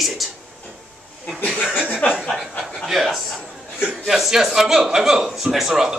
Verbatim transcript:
it. Yes. Yes, yes, I will, I will, Exarata.